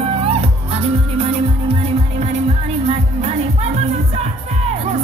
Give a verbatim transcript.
Money, money, money, money, money, money, money, money, money, money.